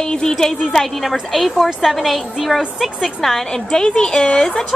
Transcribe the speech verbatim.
Daisy. Daisy's I D number is A four seven eight zero six six nine, and Daisy is a